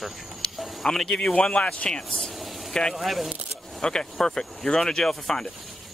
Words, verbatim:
I'm going to give you one last chance. Okay? I don't have any. Okay, perfect. You're going to jail if I find it.